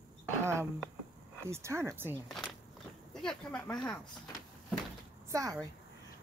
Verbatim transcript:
um, these turnips in. They got to come out my house. Sorry.